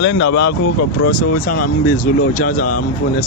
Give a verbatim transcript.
Le ndaba yakho ko bro so uthanga mbizo lo charger amfune